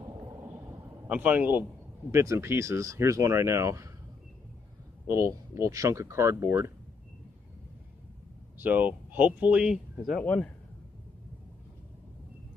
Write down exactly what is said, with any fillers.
I'm finding little bits and pieces. Here's one right now. Little little chunk of cardboard. So hopefully, is that one?